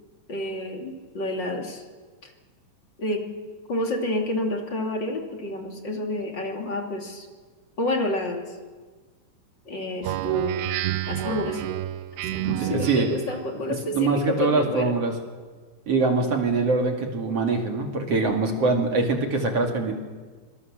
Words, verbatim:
eh, lo de las, de cómo se tenía que nombrar cada variable, porque digamos, eso de área mojada, pues, o bueno, las, eh, su, las fórmulas, sí, no Sí, sé si sí, está fórmula es más que específica, todas pero las bueno, fórmulas. Y digamos también el orden que tú manejes, ¿no? Porque digamos, cuando hay gente que saca las pendientes.